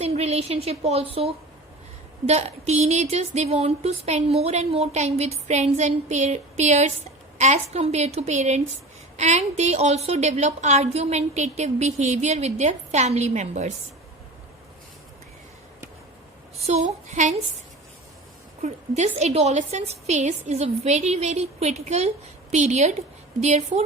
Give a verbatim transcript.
in relationship also. The teenagers, they want to spend more and more time with friends and peers as compared to parents, and they also develop argumentative behavior with their family members. So hence this adolescence phase is a very very critical period. Therefore